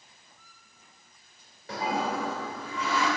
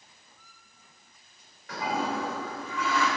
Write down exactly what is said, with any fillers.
(no speech)